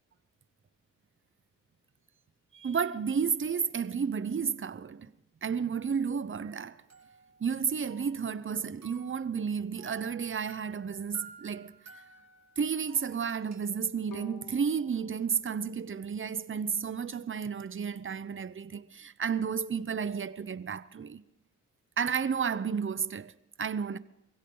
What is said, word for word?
But these days, everybody is coward. I mean, what you'll do about that? You'll see every third person. You won't believe. The other day, I had a business, like three weeks ago, I had a business meeting, three meetings consecutively. I spent so much of my energy and time and everything, and those people are yet to get back to me. And I know I've been ghosted. I know now.